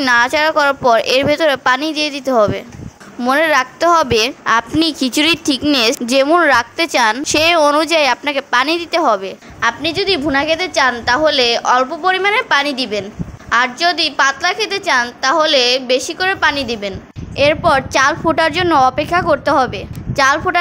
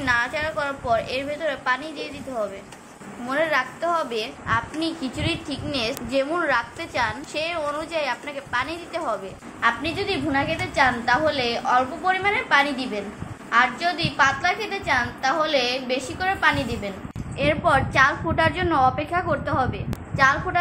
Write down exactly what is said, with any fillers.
নাড়াচাড়া করার পর এর ভেতরে পানি দিয়ে দিতে হবে। মনে রাখতে হবে আপনি খিচুড়ির থিকনেস যেমন রাখতে চান সেই অনুযায়ী আপনাকে পানি দিতে হবে। আপনি যদি ভুনা খেতে চান তাহলে অল্প পরিমাণে পানি দিবেন, আর যদি পাতলা খেতে চান তাহলে বেশি করে পানি দিবেন। এরপর চাল ফোটার জন্য অপেক্ষা করতে হবে। চাল ফোটা